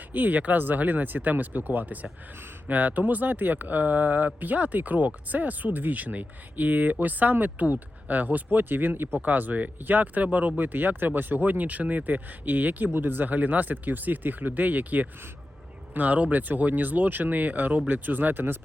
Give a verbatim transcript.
і якраз взагалі на ці теми спілкуватися. Тому, знаєте, як п'ятий крок – це суд вічний. І ось саме тут Господь, він і показує, як треба робити, як треба сьогодні чинити, і які будуть взагалі наслідки у всіх тих людей, які роблять сьогодні злочини, роблять цю, знаєте, несправедливість.